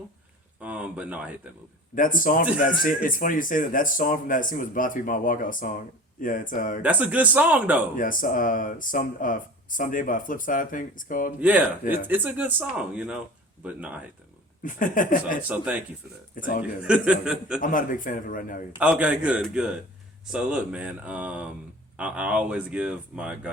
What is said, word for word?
Um, but no, I hate that movie. That song from that scene, it's funny you say that. That song from that scene was about to be my walkout song. Yeah, it's uh that's a good song though. Yes, uh, some uh, Someday by Flipside, I think it's called. Yeah, yeah. It's, it's a good song, you know. But no, I hate that movie. so, so thank you for that. It's all, good, it's all good. I'm not a big fan of it right now either. Okay, good, good. So look, man, um, I, I always give my